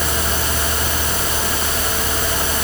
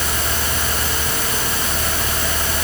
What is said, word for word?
(no speech)